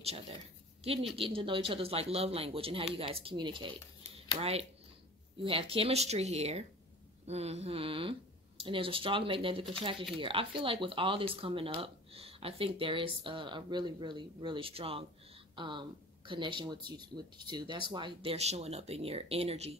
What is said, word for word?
each other. Getting, getting to know each other's like love language and how you guys communicate, right? You have chemistry here. Mm-hmm. And there's a strong magnetic attraction here. I feel like with all this coming up, I think there is a, a really, really, really strong um, connection with you, with you two. That's why they're showing up in your energy